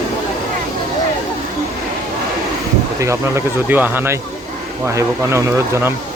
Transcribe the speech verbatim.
গতিকে আপোনালোকে যদিও অহা নাই মই আহিবৰ কাৰণে অনুৰোধ জনাম।